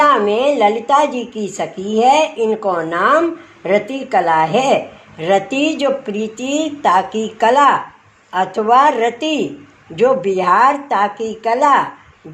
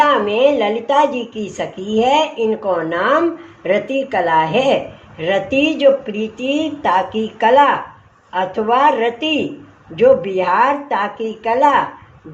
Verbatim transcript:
में ललिता जी की सखी है, इनको नाम रति कला है। रति जो प्रीति ताकी कला अथवा रति जो बिहार ताकी कला